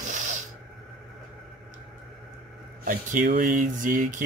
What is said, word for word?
Aqui o Zeke